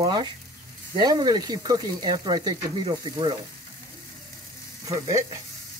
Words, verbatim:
Wash. Then we're going to keep cooking after I take the meat off the grill for a bit.